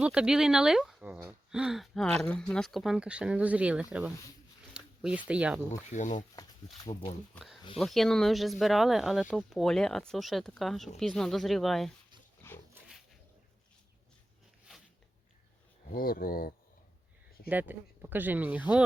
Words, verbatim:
Яблука білий налив? Ага. Гарно. У нас копанка ще не дозріли, треба поїсти яблук. Лохину і слобонку. Лохину ми вже збирали, але то в полі, а це ще така, що пізно дозріває. Горох. Де ти? Покажи мені. Горох.